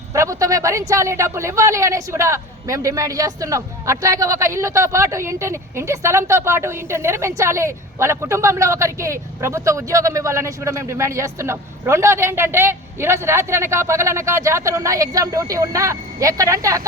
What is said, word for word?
ప్రభుత్వమే భరించాలి, డబ్బులు ఇవ్వాలి అనేసి కూడా మేము డిమాండ్ చేస్తున్నాం. అట్లాగే ఒక ఇల్లుతో పాటు ఇంటిని ఇంటి స్థలంతో పాటు ఇంటిని నిర్మించాలి, వాళ్ళ కుటుంబంలో ఒకరికి ప్రభుత్వ ఉద్యోగం ఇవ్వాలనేసి కూడా మేము డిమాండ్ చేస్తున్నాం. రెండోది ఏంటంటే ఈరోజు రాత్రి అనక పగలనక జాతర ఉన్నా, ఎగ్జామ్ డ్యూటీ ఉన్నా, ఎక్కడంటే